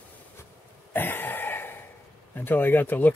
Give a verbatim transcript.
until I got to look